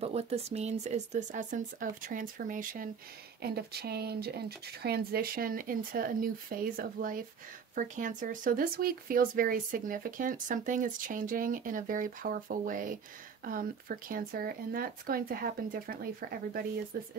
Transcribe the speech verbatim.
But what this means is this essence of transformation and of change and transition into a new phase of life for Cancer. So this week feels very significant. Something is changing in a very powerful way um, for Cancer, and that's going to happen differently for everybody as this